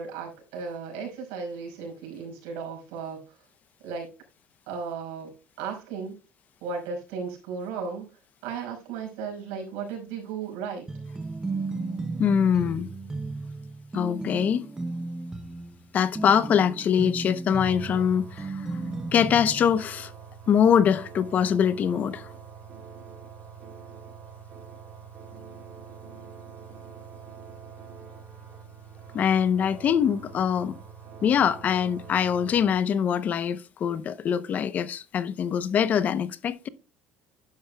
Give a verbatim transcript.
ac- uh, exercise recently instead of uh, like uh, asking what if things go wrong, I ask myself like what if they go right. Hmm. Okay. That's powerful actually. It shifts the mind from catastrophe mode to possibility mode. And I think, um, yeah, and I also imagine what life could look like if everything goes better than expected.